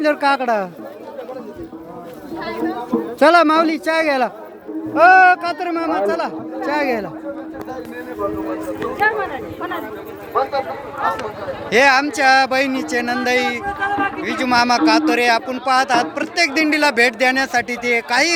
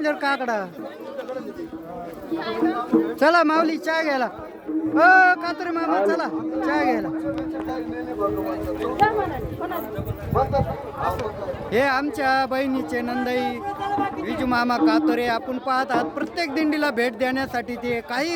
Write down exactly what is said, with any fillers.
काकडा चला माऊली चहा घ्यायला. हो कातरे मामा चला चहा घ्यायला. हे आमच्या बहिणीचे नंदाई विजू मामा कातोरे. आपण पाहत आहात प्रत्येक दिंडीला भेट देण्यासाठी ते काही